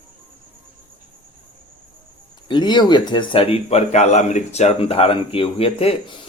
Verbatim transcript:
लिए हुए थे, शरीर पर काला मृगचर्म धारण किए हुए थे